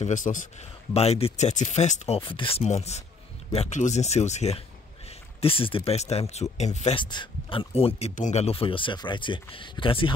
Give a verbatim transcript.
investors, by the thirty-first of this month we are closing sales here. This is the best time to invest and own a bungalow for yourself right here. You can see how